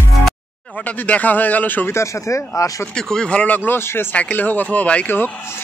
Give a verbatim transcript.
হঠাৎই দেখা হয়ে গেল সবিতার সাথে, আর সত্যি খুবই ভালো লাগলো। সে সাইকেলে হোক অথবা বাইকে হোক